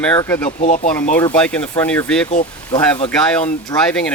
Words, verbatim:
America, they'll pull up on a motorbike in the front of your vehicle. They'll have a guy on driving and